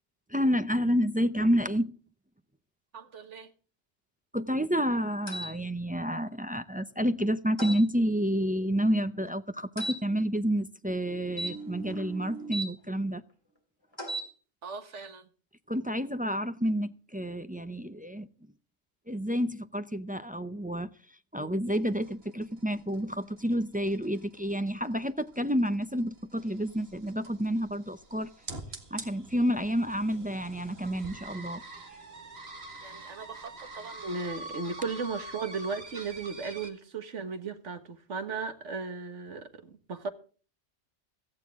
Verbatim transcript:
أهلا أهلا، ازيك عاملة ايه؟ الحمد لله. كنت عايزة يعني أسألك كده، سمعت إن انتي ناوية ب- أو بتخططي تعملي بيزنس في مجال الماركتينج والكلام ده. اه فعلا. كنت عايزة بقى أعرف منك يعني ازاي انتي فكرتي في ده، أو أو ازاي بدأت الفكرة في دماغك وبتخططي له ازاي، رؤيتك ايه؟ يعني ح- بحب أتكلم مع الناس اللي بتخطط لبيزنس، لأن باخد منها برضو أفكار عشان في يوم من الأيام أعمل ده، يعني أنا كمان إن شاء الله. يعني انا بخطط طبعا ان ان كل مشروع دلوقتي لازم يبقى له السوشيال ميديا بتاعته، فانا آه، بخطط